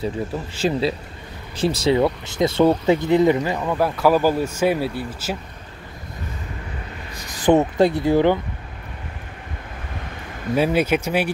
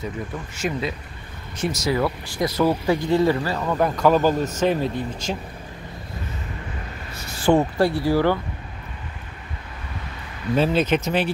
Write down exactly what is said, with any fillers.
seriyordum. Şimdi kimse yok. İşte soğukta gidilir mi? Ama ben kalabalığı sevmediğim için soğukta gidiyorum. Memleketime gidiyorum.